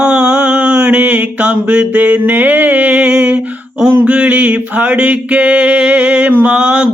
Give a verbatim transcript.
ਕੰਬਦੇ ਨੇ ਉਂਗਲੀ ਫੜ ਕੇ ਮਾਂ